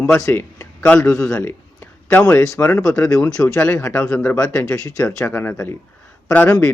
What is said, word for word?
कुंभासे काल रुजू झाले, त्यामुळे स्मरणपत्र देऊन शौचालय हटाव संदर्भात त्यांच्याशी चर्चा करण्यात आली। प्रारंभी